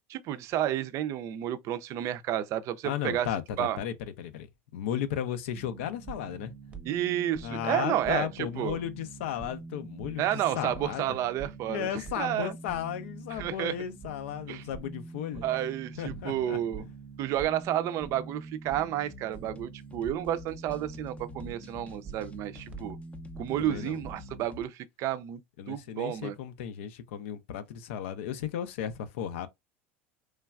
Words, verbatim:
Tipo, de, sei lá, eles vendem um molho pronto assim no mercado, sabe? Só pra você Ah, não. pegar Tá, assim, tá, tipo, tá. ah, Peraí, peraí, peraí, peraí. Molho pra você jogar na salada, né? isso. É, Ah, não, é, tá, pô. tipo. Molho de salada. Teu molho É, de não, sabor salada? salada é foda. É, sabor salada. Que sabor é esse, salada? Sabor de folha? Aí, tipo, tu joga na salada, mano, o bagulho fica a mais, cara. O bagulho, tipo, eu não gosto tanto de salada assim, não, pra comer assim no almoço, sabe? Mas, tipo, com Também molhozinho, não. nossa, o bagulho fica muito Eu não sei nem bom, sei mano. como tem gente que come um prato de salada. Eu sei que é o certo, pra forrar.